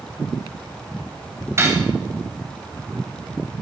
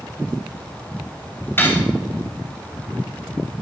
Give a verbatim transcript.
(no speech)